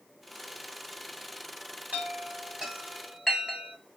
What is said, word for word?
(no speech)